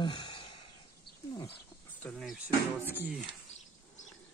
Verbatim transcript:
Ну, остальные все заводские.